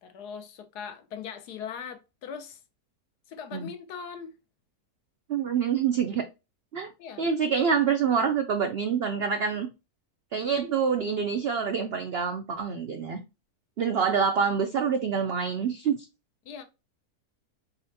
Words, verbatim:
terus suka pencak silat, terus suka badminton. Hmm, aneh juga. Iya. Iya sih, kayaknya hampir semua orang suka badminton karena kan kayaknya itu di Indonesia olahraga yang paling gampang mungkin ya. Dan kalau ada lapangan besar udah tinggal main. Iya.